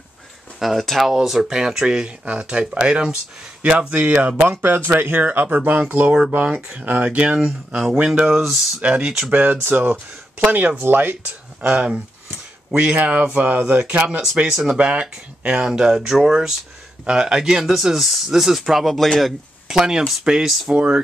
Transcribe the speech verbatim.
uh, towels or pantry uh, type items. You have the uh, bunk beds right here, upper bunk, lower bunk. Uh, again, uh, windows at each bed, so plenty of light. Um, we have uh, the cabinet space in the back and uh, drawers. Uh, again, this is this is probably a plenty of space for